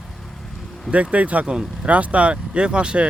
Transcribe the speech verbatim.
দেখতেই থাকুন। রাস্তার এ পাশে